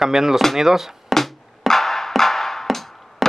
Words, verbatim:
cambiando los sonidos.